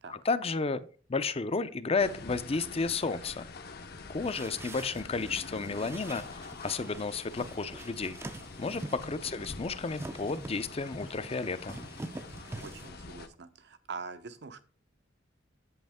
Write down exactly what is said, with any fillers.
А Так. также большую роль играет воздействие солнца. Кожа с небольшим количеством меланина, особенно у светлокожих людей, может покрыться веснушками под действием ультрафиолета. Очень интересно. А веснушки